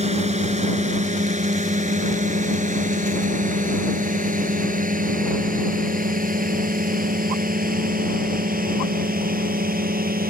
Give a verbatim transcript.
(no speech)